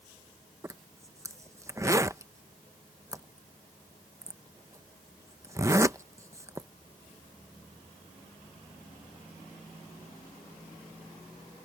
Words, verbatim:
(no speech)